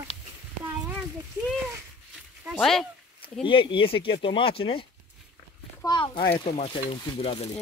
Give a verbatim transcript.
Tá aqui. Tá Ué? E, e esse aqui é tomate, né? Qual? Ah, é tomate aí, um pendurado ali.